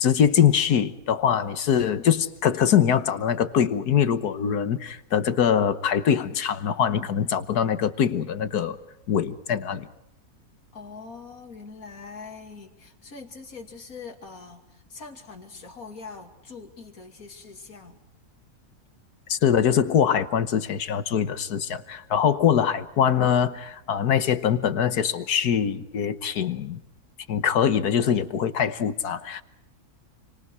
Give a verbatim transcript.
直接进去的话，你是就是可可是你要找到那个队伍，因为如果人的这个排队很长的话，你可能找不到那个队伍的那个尾在哪里。哦，原来，所以这些就是呃上船的时候要注意的一些事项。是的，就是过海关之前需要注意的事项。然后过了海关呢，呃，那些等等的那些手续也挺挺可以的，就是也不会太复杂。